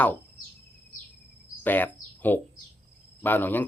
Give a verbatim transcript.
เก้าแปดหกบ่าวหนองยัง